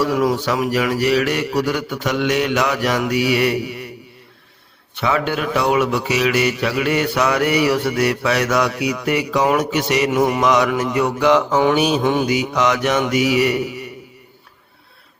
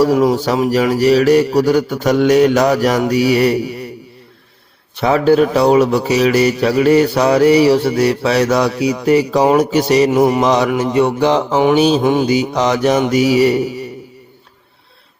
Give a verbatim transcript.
ਉਹਨੂੰ ਸਮਝਣ ਜਿਹੜੇ ਕੁਦਰਤ ਥੱਲੇ ਲਾ ਜਾਂਦੀ ਏ। ਛੱਡ ਰਟੌਲ ਬਖੇੜੇ ਝਗੜੇ ਸਾਰੇ ਉਸ ਦੇ ਪੈਦਾ ਕੀਤੇ, ਕੌਣ ਕਿਸੇ ਨੂੰ ਮਾਰਨ ਜੋਗਾ, ਆਉਣੀ ਹੁੰਦੀ ਆ ਜਾਂਦੀ ਏ।